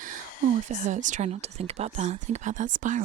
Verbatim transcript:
Oh, if it hurts, try not to think about that. Think about that spiral.